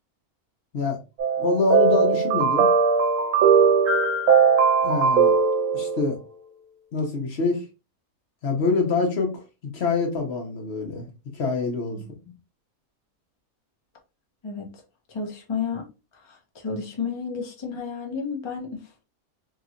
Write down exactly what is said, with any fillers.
Ya vallahi onu daha düşünmedim. Yani işte nasıl bir şey? Ya böyle daha çok hikaye tabanlı böyle. Hikayeli olsun. Evet. Çalışmaya çalışmaya ilişkin hayalim ben